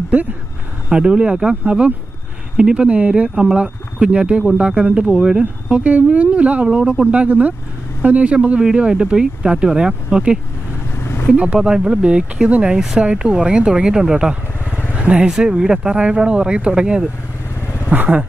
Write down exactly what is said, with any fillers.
ഇട്ട് അടിപൊളിയാക്കാം. അപ്പം ഇനിയിപ്പോൾ നേരെ നമ്മളെ കുഞ്ഞാറ്റയെ കൊണ്ടാക്കാനായിട്ട് പോവുകയാണ്. ഓക്കെ, ഒന്നുമില്ല, അവളോടെ കൊണ്ടാക്കുന്നത്. അതിനുശേഷം നമുക്ക് വീഡിയോ ആയിട്ട് പോയി ടാറ്റ് പറയാം. ഓക്കെ, അപ്പോൾ അതാ ഇവിടെ ബേക്ക് ചെയ്ത് നൈസായിട്ട് ഉറങ്ങി തുടങ്ങിയിട്ടുണ്ട് കേട്ടോ. നൈസ് വീടെത്താറായപ്പോഴാണ് ഉറങ്ങി തുടങ്ങിയത്.